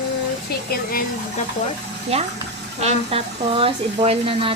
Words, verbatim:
chicken and the pork. Yeah. And uh, tapos, i-boil na natin.